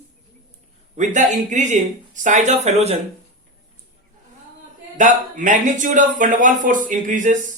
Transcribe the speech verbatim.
with the increasing size of halogen, the magnitude of van der Waals force increases.